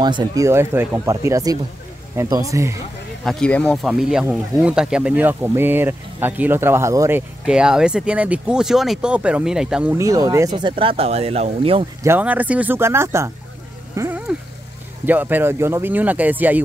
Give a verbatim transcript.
han sentido esto de compartir así, pues. Entonces aquí vemos familias juntas que han venido a comer, aquí los trabajadores que a veces tienen discusiones y todo, pero mira, están unidos, de eso se trata, ¿va? De la unión. Ya van a recibir su canasta. ¿Mm? Yo, pero yo no vi ni una que decía